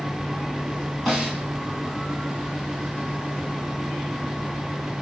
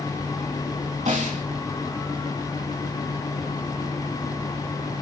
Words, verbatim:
(no speech)